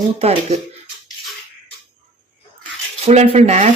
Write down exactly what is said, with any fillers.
ஸ்மூத்தாக இருக்குது. Full and full natural